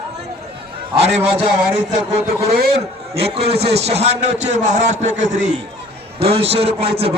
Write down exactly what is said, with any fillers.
आणि माझ्या वारीचं कौतुक करून एकोणीसशे शहाण्णव चे महाराष्ट्र केसरी दोनशे रुपयाचं